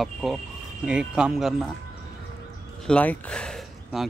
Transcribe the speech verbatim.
आपको एक काम करना, लाइक ना